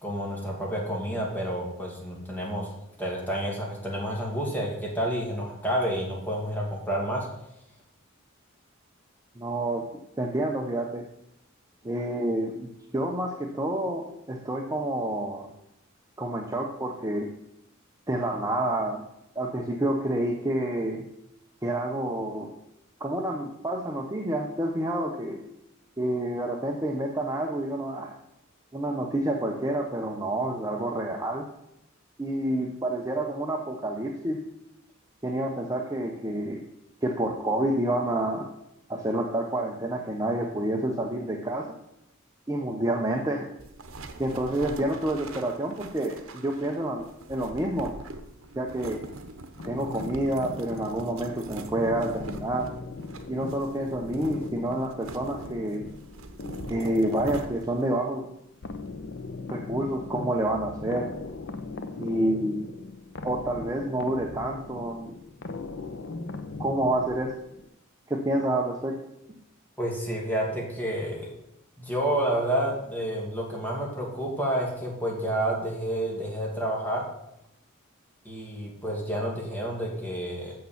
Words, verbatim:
como nuestra propia comida, pero pues no tenemos, te- está en esa, tenemos esa angustia de que qué tal y que nos acabe y no podemos ir a comprar más. No, te entiendo, fíjate. Eh, yo más que todo estoy como, como en shock porque de la nada, al principio creí que, que era algo como una falsa noticia. ¿Te has fijado que, que de repente inventan algo y uno, ah, una noticia cualquiera, pero no, es algo real? Y pareciera como un apocalipsis. Tenía que pensar que, que, que por COVID iban a hacer la tal cuarentena que nadie pudiese salir de casa y mundialmente. Y entonces yo entiendo tu desesperación porque yo pienso en, en lo mismo, ya que tengo comida, pero en algún momento se me puede llegar a terminar. Y no solo pienso en mí, sino en las personas que, que vaya, que son de bajos recursos, cómo le van a hacer. Y, o tal vez no dure tanto, ¿cómo va a ser eso? ¿Qué piensas al respecto? Pues sí, fíjate que yo la verdad eh, lo que más me preocupa es que pues ya dejé, dejé de trabajar y pues ya nos dijeron de que